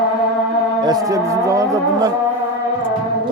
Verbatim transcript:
Eskiden bizim zamanımızda bunlar